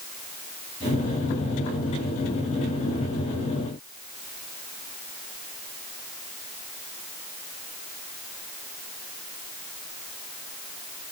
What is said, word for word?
(no speech)